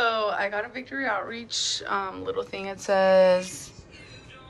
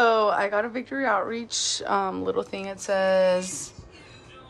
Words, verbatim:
So I got a Victory Outreach um, little thing. It says